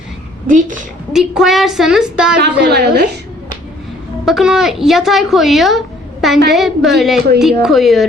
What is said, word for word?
dik dik koyarsanız daha, daha güzel kolay olur. olur. Bakın o yatay koyuyor. Ben, ben de böyle dik, dik koyuyorum.